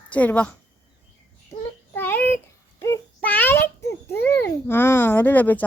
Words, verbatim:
சரி வா. ஆ வெளியில் போய்